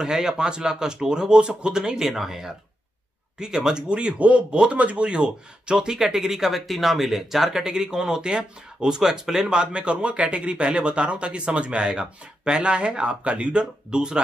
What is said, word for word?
है या पांच लाख का स्टोर है, वो उसे खुद नहीं लेना है यार, ठीक है। मजबूरी हो, बहुत मजबूरी हो, चौथी कैटेगरी का व्यक्ति ना मिले। चार कैटेगरी कौन होते हैं उसको एक्सप्लेन बाद में करूंगा, कैटेगरी पहले बता रहा हूं ताकि समझ में आएगा। पहला है आपका लीडर, दूसरा